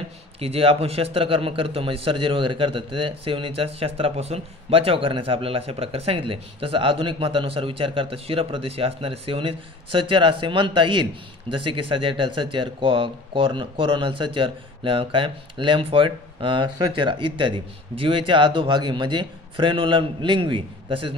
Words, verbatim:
की जे आपण शस्त्रकर्म करतो म्हणजे सर्जरी वगैरे करतात ते सेवनीच्या शस्त्रापासून बचाव करण्याचा आपल्याला अशा प्रकारे सांगितले। तसं आधुनिक मतानुसार विचार करता शिरप्रदेशी असणारे सेवनीस सचर असे म्हणता येईल, जसे की सजॅटल सचर, कॉर्न कोरोनल सचर, काय लॅम्फॉइड सचर इत्यादी। जीवेच्या अधोभागी म्हणजे फ्रेनुलम लिंग्वी तसेच